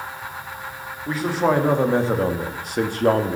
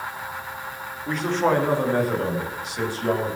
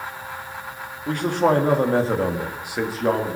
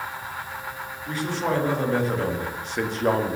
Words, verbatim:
We shall try another method on it, since long